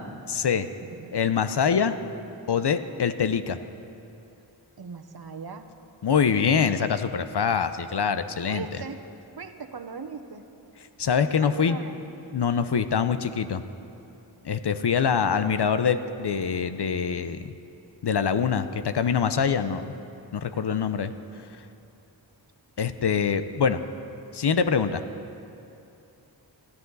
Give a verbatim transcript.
C, el Masaya o D, el Telica. El Masaya. Muy bien, esa está súper fácil, claro, excelente. ¿Fuiste? ¿Fuiste cuando viniste? ¿Sabes que no fui? No, no fui, estaba muy chiquito. Este, fui a la, al mirador de, de, de, de la laguna, que está camino a Masaya, no, no recuerdo el nombre. Este, bueno, siguiente pregunta.